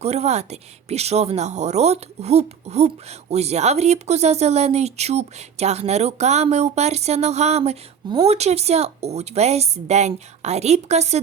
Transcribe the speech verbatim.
курвати. Пішов на город, гуп-гуп, узяв рібку за зелений чуб, тягне руками, уперся ногами, мучився увесь день, а рібка сидить